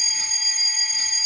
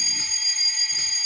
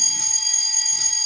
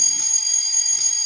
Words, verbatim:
(no speech)